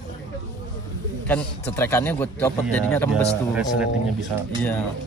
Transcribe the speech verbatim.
kan cetrekannya gue copot, iya, jadinya rembes tuh resletingnya bisa. Iya.